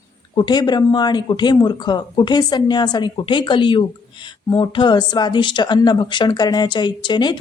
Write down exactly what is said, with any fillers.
कुठे ब्रह्म आणि कुठे मूर्ख, कुठे संन्यास आणि कुठे कलियुग. मोठं स्वादिष्ट अन्न भक्षण करण्याच्या इच्छेने